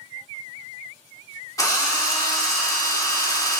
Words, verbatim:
(no speech)